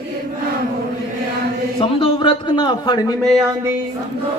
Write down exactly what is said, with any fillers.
समदो व्रत ना फड़नी में आंदी